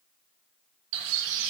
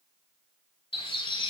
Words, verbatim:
(no speech)